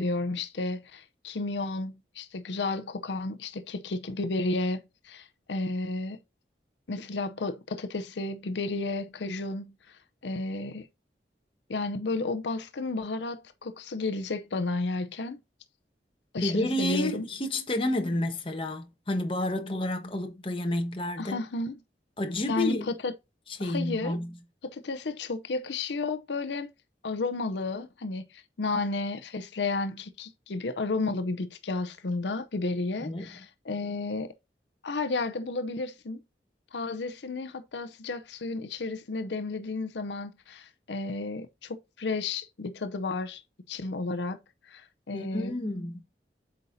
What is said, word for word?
diyorum işte kimyon, işte güzel kokan işte kekik, biberiye, eee, mesela pa- patatesi, biberiye, kajun, eee, yani böyle o baskın baharat kokusu gelecek bana yerken. Aşırı Biberiyeyi seviyorum. hiç denemedim mesela. Hani baharat olarak alıp da yemeklerde. Acı Yani bir patat şeyim var. hayır, patatese çok yakışıyor. Böyle aromalı, hani nane, fesleğen, kekik gibi aromalı bir bitki aslında biberiye. Evet. Ee, Her yerde bulabilirsin. Tazesini hatta sıcak suyun içerisine demlediğin zaman e, çok fresh bir tadı var içim olarak. Ee, Hmm.